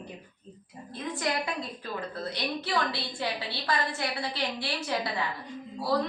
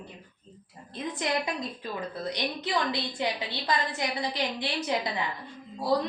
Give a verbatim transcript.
ഇത് ചേട്ടൻ ഗിഫ്റ്റ് കൊടുത്തത്. എനിക്കും ഉണ്ട് ഈ ചേട്ടൻ. ഈ പറഞ്ഞ ചേട്ടനൊക്കെ എന്റെയും ചേട്ടനാണ്.